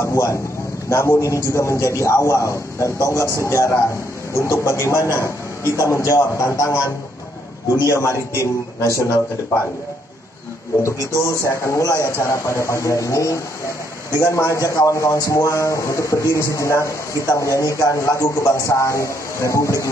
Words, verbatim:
Labuan. Namun ini juga menjadi awal dan tonggak sejarah untuk bagaimana kita menjawab tantangan dunia maritim nasional ke depan. Untuk itu saya akan mulai acara pada pagi hari ini dengan mengajak kawan-kawan semua untuk berdiri sejenak, kita menyanyikan lagu kebangsaan Republik Indonesia.